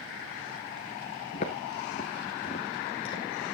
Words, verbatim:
(no speech)